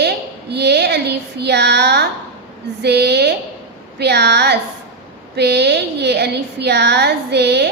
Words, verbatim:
ये अलिफ या, जे प्यास, पे ये अलिफ या, जे